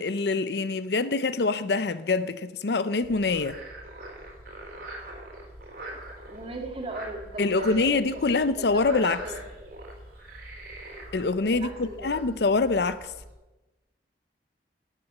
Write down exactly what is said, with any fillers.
اللي اللي- يعني بجد كانت لوحدها، بجد كانت اسمها أغنية منايا. الاغنيه دي حلوه قوي. طب الأغنية دي انت كلها انت متصورة بتعرف بالعكس. الأغنية دي بالعكس كلها ازاي؟ متصورة بالعكس.